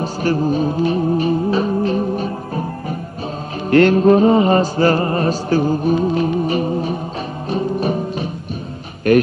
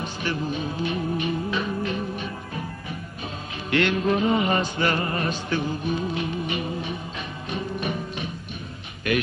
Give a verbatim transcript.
بسته بود این گناه از دست بود